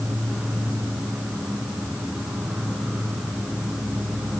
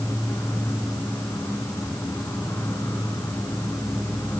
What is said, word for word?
(no speech)